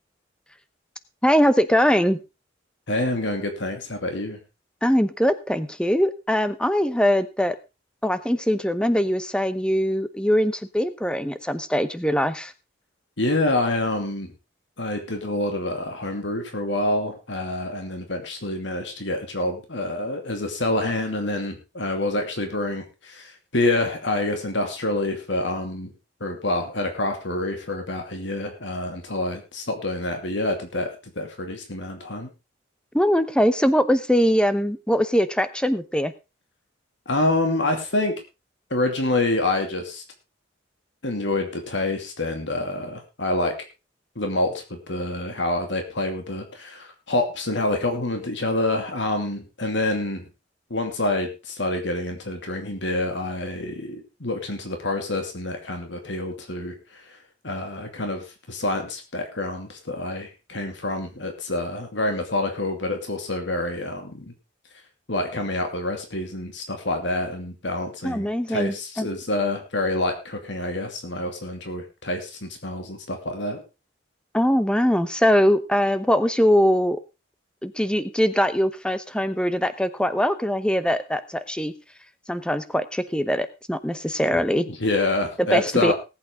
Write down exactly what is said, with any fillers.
Hey, how's it going? Hey, I'm going good, thanks. How about you? I'm good, thank you. Um, I heard that, oh, I think seem to remember you were saying you you were into beer brewing at some stage of your life. Yeah, I um I did a lot of uh, homebrew for a while, uh, and then eventually managed to get a job uh, as a cellar hand, and then I was actually brewing beer, I guess industrially for um for well at a craft brewery for about a year uh, until I stopped doing that. But yeah, I did that did that for a decent amount of time. Oh, okay. So what was the um what was the attraction with beer? Um, I think originally I just enjoyed the taste and uh I like the malts with the how they play with the hops and how they complement each other. Um and then once I started getting into drinking beer, I looked into the process and that kind of appealed to uh kind of the science background that I came from. It's uh very methodical, but it's also very um like coming out with recipes and stuff like that and Oh, balancing amazing. tastes Um, is uh, very like cooking, I guess. And I also enjoy tastes and smells and stuff like that. oh, wow. So, uh, what was your did you did like your first home brew, did that go quite well? Because I hear that that's actually sometimes quite tricky, that it's not necessarily Yeah, the it's best uh, beer.